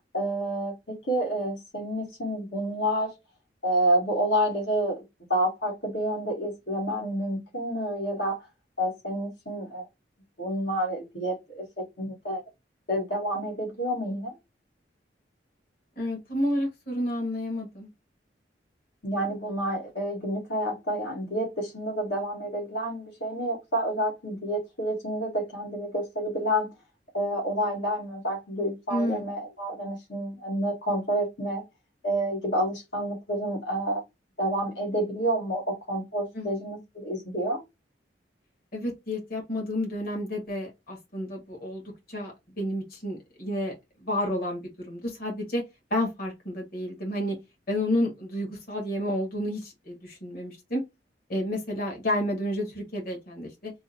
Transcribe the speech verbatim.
Eee, peki, eee, senin için bunlar, eee, bu olayları daha farklı bir yönde izlemen mümkün mü ya da, eee, senin için, eee, bunlar diyet, eee, şeklinde de devam edebiliyor mu yine? Eee, tam olarak sorunu anlayamadım. Yani bunlar, eee, günlük hayatta, yani, diyet dışında da devam edebilen bir şey mi yoksa özellikle diyet sürecinde de kendini gösterebilen, eee, olaylar mı? Özellikle duygusal Hımm. yeme davranışını kontrol etme, eee, gibi alışkanlıkların, eee, devam edebiliyor mu? O kontrol Hı süreci hı. nasıl izliyor? Evet, diyet yapmadığım dönemde de aslında bu oldukça benim için yine var olan bir durumdu. Sadece ben farkında değildim. Hani, ben onun duygusal yeme olduğunu hiç, eee, düşünmemiştim. Eee, mesela gelmeden önce Türkiye'deyken de, işte,